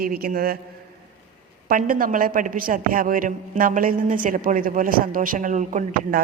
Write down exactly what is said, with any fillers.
ജീവിക്കുന്നത്. പണ്ട് നമ്മളെ പഠിപ്പിച്ച അധ്യാപകരും നമ്മളിൽ നിന്ന് ചിലപ്പോൾ ഇതുപോലെ സന്തോഷങ്ങൾ ഉൾക്കൊണ്ടിട്ടുണ്ടാകും.